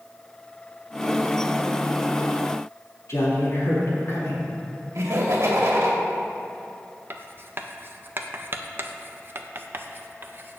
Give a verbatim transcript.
Johnny and Herbert are coming.